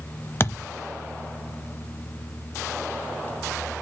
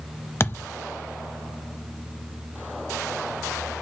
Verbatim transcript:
(no speech)